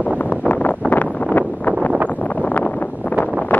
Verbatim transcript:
(no speech)